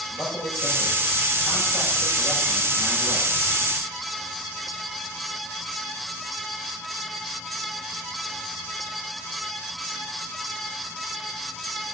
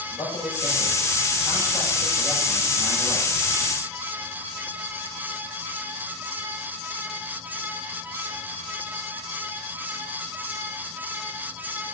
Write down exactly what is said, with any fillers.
Buffalo Center, contractor direction nine right.